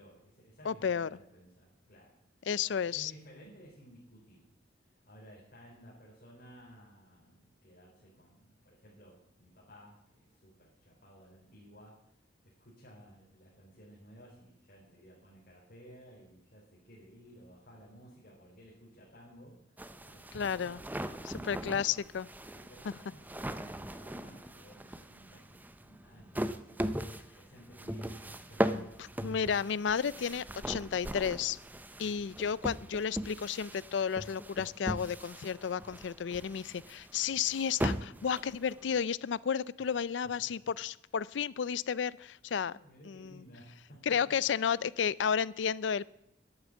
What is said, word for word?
Esa O es la peor. manera de pensar, claro. Eso Es es. diferente, es indiscutible. Ahora está en la persona quedarse con, por ejemplo, mi papá, que es súper chapado a la antigua, escucha las canciones nuevas y ya enseguida pone cara fea y ya se quiere ir o bajar la música porque él escucha tango. Claro. Súper clásico. Mira, mi madre tiene ochenta y tres y yo, yo le explico siempre todas las locuras que hago de concierto, va a concierto, viene y me dice, sí, sí, está, ¡buah, qué divertido! Y esto me acuerdo que tú lo bailabas y por, por fin pudiste ver. O sea, mmm, creo que se nota, que ahora entiendo el